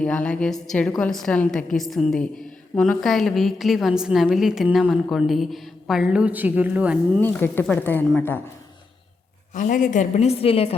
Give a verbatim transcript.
అలాగే చెడు కొలెస్ట్రాల్ని తగ్గిస్తుంది. మునక్కాయలు వీక్లీ వన్స్ నమిలి తిన్నామనుకోండి పళ్ళు చిగుళ్ళు అన్నీ గట్టిపడతాయి అన్నమాట. అలాగే గర్భిణీ స్త్రీలే